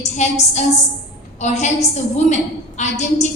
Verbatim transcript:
It helps us or helps the women identify